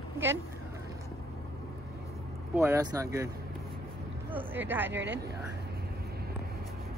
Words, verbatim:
Good? Boy, that's not good. You're dehydrated? Yeah.